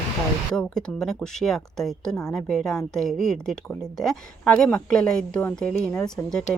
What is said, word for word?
ಆಯಿತು. ಅವಕ್ಕೆ ತುಂಬಾ ಖುಷಿ ಆಗ್ತಾಯಿತ್ತು. ನಾನೇ ಬೇಡ ಅಂತ ಹೇಳಿ ಹಿಡ್ದಿಟ್ಕೊಂಡಿದ್ದೆ. ಹಾಗೆ ಮಕ್ಕಳೆಲ್ಲ ಇದ್ದು ಅಂಥೇಳಿ ಏನಾದರೂ ಸಂಜೆ ಟೈಮ್